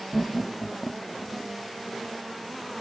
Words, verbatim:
(no speech)